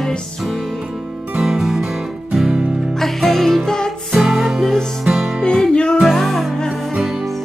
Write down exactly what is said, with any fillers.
sweet. I hate that sadness in your eyes.